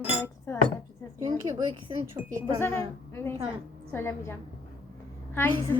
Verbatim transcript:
Çünkü bu ikisini çok iyi tanıyorum. Bu zaten neyse tamam. Söylemeyeceğim. Hangisi